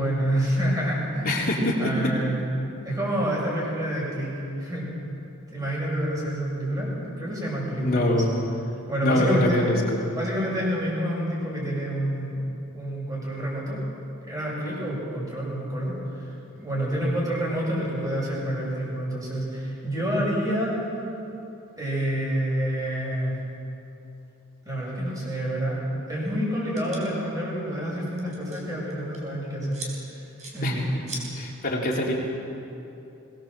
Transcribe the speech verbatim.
Bueno, es, es como esta película de Click. ¿Te imaginas que conoces esa película? Creo que se llama Click. No, bueno, no, no la conozco. Básicamente es lo mismo, es un tipo que tiene un, un control remoto. Era Click o control, no me acuerdo. Bueno, tiene un control remoto en el que puede hacer para el tiempo. Entonces, yo haría. Eh, la verdad que no sé, ¿verdad? Es muy complicado de responder porque pueden hacer tantas cosas que al final no saben ni qué hacer. ¿Pero qué sería?